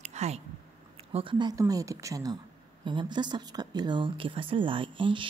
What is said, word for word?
Hi, welcome back to my YouTube channel. Remember to subscribe below, give us a like and share.